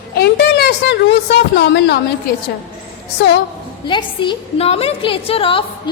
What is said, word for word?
International rules of nomen nomenclature. So let's see nomenclature of